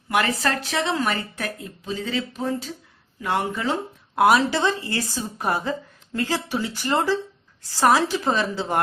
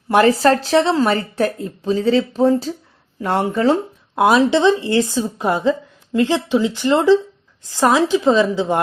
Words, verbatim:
மறைசாட்சியாக மரித்த இப்புனிதரை போன்று நாங்களும் ஆண்டவர் இயேசுவுக்காக மிக துணிச்சலோடு சான்று பகர்ந்து வாழ